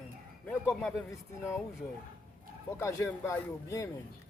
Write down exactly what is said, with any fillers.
Mais comme je m'appelle investi dans rouge, il faut que j'aime bien.